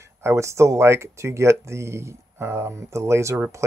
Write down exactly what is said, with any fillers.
I would still like to get the um, the laser replaced.